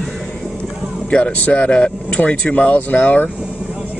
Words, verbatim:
Got it set at twenty-two miles an hour.